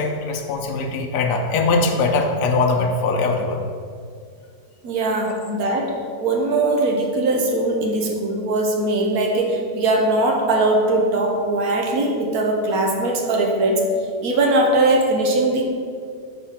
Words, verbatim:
responsibility, and a much better environment for everyone. Yeah, that one more ridiculous rule in the school was made like we are not allowed to talk quietly with our classmates or friends even after I finishing the